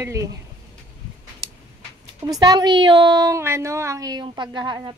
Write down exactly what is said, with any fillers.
Kumusta ang iyong ano, ang iyong paghahanap